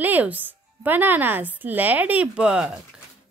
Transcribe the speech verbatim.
leaves, bananas, ladybug.